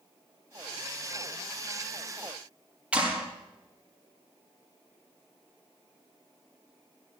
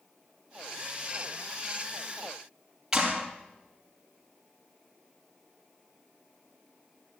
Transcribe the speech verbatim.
(no speech)